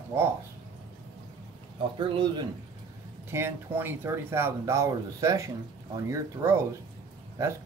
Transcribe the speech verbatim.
loss. Now, if they're losing ten, twenty, thirty thousand dollars a session on your throws, that's